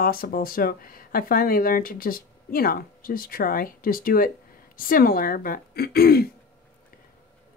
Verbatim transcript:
possible. So I finally learned to just, you know, just try. Just do it similar, but